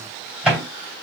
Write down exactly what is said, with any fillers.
(no speech)